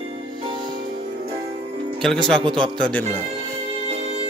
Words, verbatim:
Quelques soit qu'on obtient de là.